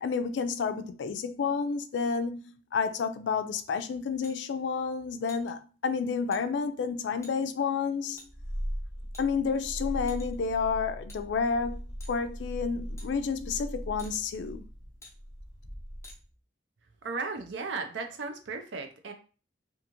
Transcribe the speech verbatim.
I mean, we can start with the basic ones, then I talk about the special condition ones, then I mean the environment, then time-based ones. I mean, there's too many. They are the rare, quirky, and region-specific ones too. Around, yeah, that sounds perfect. And